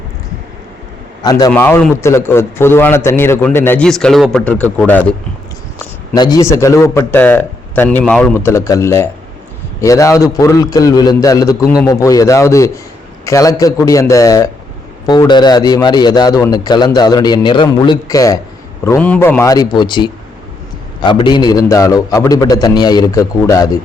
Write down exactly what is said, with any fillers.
அந்த மாவுல் முத்தில் பொதுவான தண்ணீரை கொண்டு நஜீஸ் கழுவப்பட்டிருக்கக்கூடாது. நஜீஸை கழுவப்பட்ட தண்ணி மாவுல் முத்தலக் அல்ல. ஏதாவது பொருட்கள் விழுந்து அல்லது குங்குமம் போய் ஏதாவது கலக்கக்கூடிய அந்த பவுடர் அதே மாதிரி ஏதாவது ஒன்று கலந்து அதனுடைய நிறம் முழுக்க ரொம்ப மாறி போச்சு அப்படின்னு இருந்தாலோ அப்படிப்பட்ட தண்ணியாக இருக்கக்கூடாது.